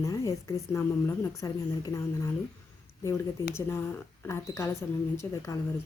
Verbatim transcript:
యేసుక్రీస్తు నామములో ఒకసారి మీ అందరికీ నా వందనాలు. దేవుడికి తెంచిన రాత్రికాల సమయం నుంచి ఉదయకాలం వరకు